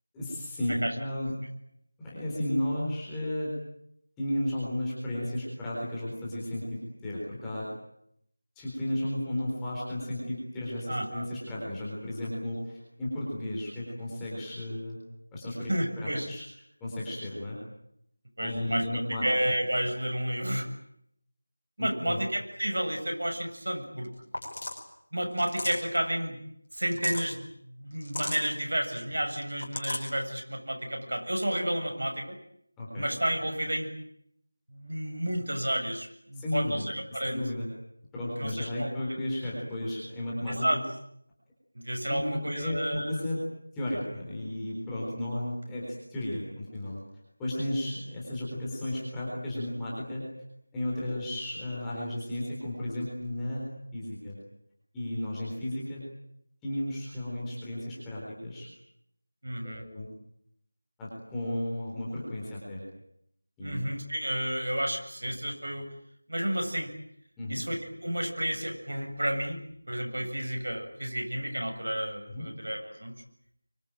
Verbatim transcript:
Como é que Sim, achas? hã, é assim, nós, eh, tínhamos algumas experiências práticas onde fazia sentido ter, porque há disciplinas onde não não faz tanto sentido teres essas Aham. experiências práticas. Olha, por exemplo, em português, o que é que tu consegues, eh, quais são as experiências Pois, práticas que consegues ter, não é? Ou pois, o mais em em prático matemática. é vais ler um livro. Matemática Matemática é possível, isso é que eu acho interessante, porque matemática é aplicada em centenas de maneiras diversas, milhares e milhões de maneiras diversas que matemática é aplicada. Eu sou horrível em matemática, ok. mas está envolvida em muitas áreas. Sem Pode não dúvida, ser sem aparente, dúvida. Pronto, não mas sei era aí que eu que eu ia chegar depois. Em matemática exato. Devia ser alguma matemática coisa. é uma coisa teórica e pronto, não há é de teoria, ponto final. Depois tens essas aplicações práticas da matemática em outras, hã, áreas da ciência, como por exemplo na física. E nós em física tínhamos realmente experiências práticas, Uhum. ah, com alguma frequência até. E Uhum, sim, eh, eu acho que ciências foi o. Mas mesmo assim, uhum, isso foi tipo uma experiência por- para mim, por exemplo, em física, física e química, na altura era- uhum, quando eu tirei eram juntos.